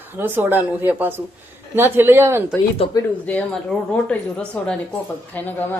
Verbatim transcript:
રસોડાનું છે પાછું ત્યાંથી લઈ આવે ને તો એ તો પીડ્યું જ દે. એમાં રોટ જ રસોડાની કોક જ ખાઈ નાખે.